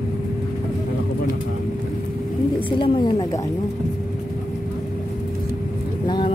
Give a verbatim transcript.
Kala ko ba naka... Hindi sila man yung nag-ano. Lang